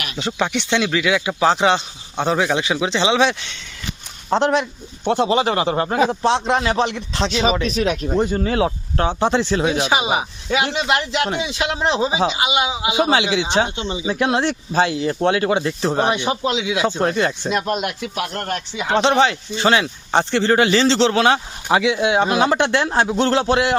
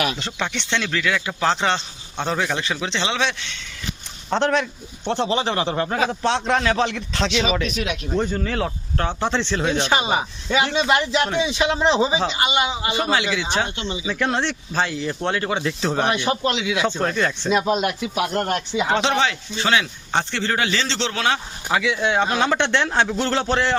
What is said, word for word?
দর্শক পাকিস্তানি ব্রিডের একটা পাকড়া আতর ভাই কালেকশন করেছে। হেলাল ভাই আতর ভাইয়ের কথা বলা যাবে না, আতর ভাই আপনার কাছে পাকড়া নেপাল গির থাকে লটে, ওই জন্যই লটটা তাড়াতাড়ি সেল হয়ে যায় ইনশাআল্লাহ। এই আপনি বাড়ি যাতে ইনশাআল্লাহ আমরা হবে আল্লাহ সব মালিকের ইচ্ছা না কেন না ভাই, কোয়ালিটি করে দেখতে হবে ভাই, সব কোয়ালিটি রাখছি, সব কোয়ালিটি রাখছি, নেপাল রাখছি, পাকড়া রাখছি। আতর ভাই শুনেন, আজকে ভিডিওটা লেন্দি করব না, আগে আপনার নাম্বারটা দেন, আমি গুলগুলা পরে